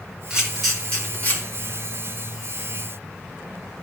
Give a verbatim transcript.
(no speech)